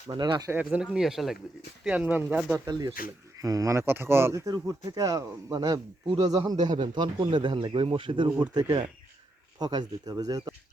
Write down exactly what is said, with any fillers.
মানে রাশা একজনক নিয়ে আসা লাগবে টিয়ান মান যার দরকার নিয়ে আসা লাগবে হুম মানে কথা কল মসজিদের উপর থেকে মানে পুরো যখন দেখাবেন তখন কোণে দেখান লাগবে ওই মসজিদের উপর থেকে ফোকাস দিতে হবে যেহেতু